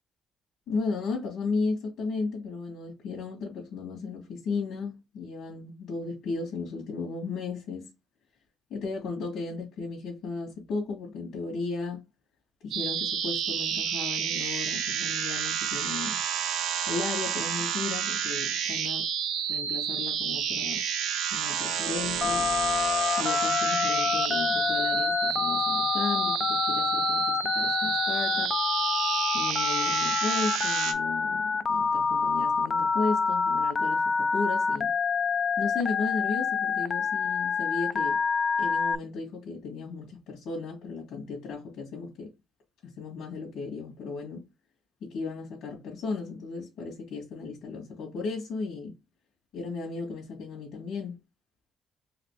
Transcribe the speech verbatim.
Bueno, no me pasó a mí exactamente, pero bueno, despidieron a otra persona más en la oficina y llevan dos despidos en los últimos dos meses. Ya te había contado que habían despedido a mi jefa hace poco porque en teoría dijeron que su puesto no encajaba en el hora, que es la mediana que tiene el área, pero es mentira porque van a reemplazarla con otra, con otra gerente. Y ya sabes que la gerente de toda el área está haciendo bastantes cambios porque quiere hacer como que esto parece una startup y me han movido a mí de puesto, han movido a otras compañeras también de puesto, en general todas las jefaturas y no sé, me pone nerviosa porque yo sí sabía que él en un momento dijo que teníamos muchas personas, pero la cantidad de trabajo que hacemos, que hacemos más de lo que deberíamos, pero bueno, y que iban a sacar personas, entonces parece que esta analista lo han sacado por eso y, y ahora me da miedo que me saquen a mí también.